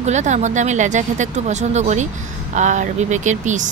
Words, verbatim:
গুলো তার মধ্যে আমি লেজা খেতে একটু পছন্দ করি আর বিবেকের পিস।